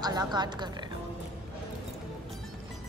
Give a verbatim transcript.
अला काट कर रहे हैं।